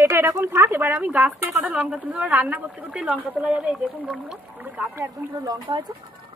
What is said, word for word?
এটা এরকম থাক। এবার আমি গাছ থেকে কটা লঙ্কা তুলে দেবো, রান্না করতে করতে লঙ্কা তোলা যাবে। এই দেখুন বন্ধুরা, আমাদের গাছে একদম পুরো লঙ্কা আছে।